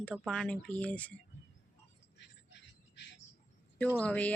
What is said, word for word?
તો પાણી પીએ છે જો હવે